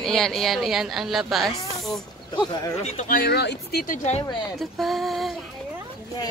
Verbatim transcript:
Ayan, ayan, ayan ang labas. Oh, Tito Cairo. It's Tito Jairen. Diba?